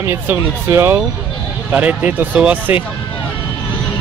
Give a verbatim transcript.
Něco vnucujou. Tady ty, to jsou asi